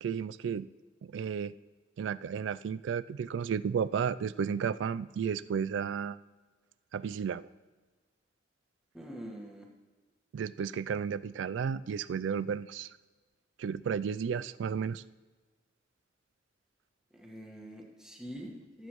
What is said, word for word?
que dijimos que eh, en, la, en la finca del conocido de tu papá, después en Cafam y después a, a Piscilago. Mm. Después que Carmen de Apicalá y después de volvernos. Yo creo que por ahí diez días, más o menos. Eh, sí.